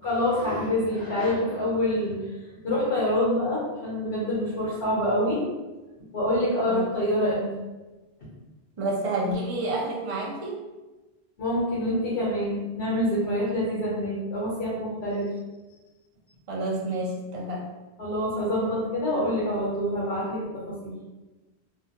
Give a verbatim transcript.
خلاص هحجز لك، تعالي نشوف اول، نروح طيران بقى عشان بجد المشوار صعب قوي، واقول لك اقرب طياره امتى. بس هتجيبي اهلك معاكي؟ ممكن، وانتي كمان نعمل ذكريات لذيذه هناك، يبقى مصيف مختلف. خلاص ماشي اتفقنا. خلاص هظبط كده واقول لك على طول، هبعت لك التفاصيل.